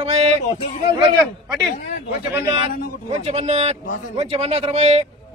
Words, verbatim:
रुपये पाटील कोणचे पन्नास कोणचे पन्नास कोणचे पन्नास रुपये